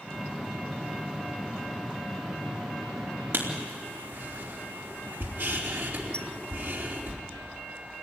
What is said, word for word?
(no speech)